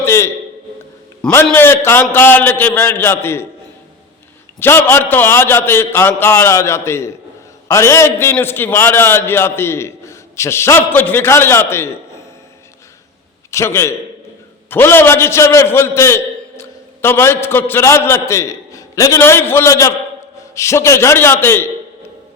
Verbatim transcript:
मन में कंकाल लेके बैठ जाते, जब अर्थ आ जाते कंकाल आ जाते, और एक दिन उसकी बारी आ जाती सब कुछ बिखर जाते। क्योंकि फूलों बगीचे में फूलते तो बहुत खूबसूरत लगते, लेकिन वही फूल जब सूखे झड़ जाते